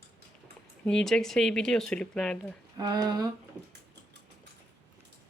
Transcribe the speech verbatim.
Yiyecek şeyi biliyor sülüklerde. Ha.